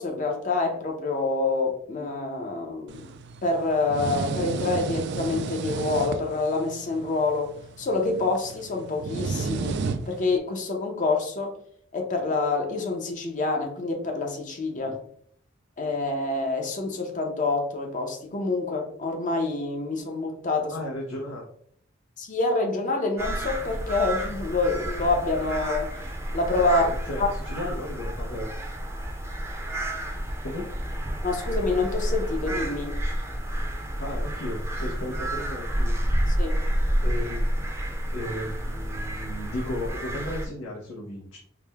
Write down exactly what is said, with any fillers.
in realtà è proprio eh, per, per entrare direttamente di ruolo, per la messa in ruolo, solo che i posti sono pochissimi, perché questo concorso è per la... Io sono siciliana, quindi è per la Sicilia, e sono soltanto otto i posti. Comunque, ormai mi sono buttata su... Ah, è regionale? Sì, è regionale, non so perché lo, lo abbiano la prova... Cioè, la siciliana non devo fare... No, scusami, non ti ho sentito, dimmi. Ah, anch'io, sei spaventato. Sì. E, e, dico, cosa vai a insegnare se lo vinci?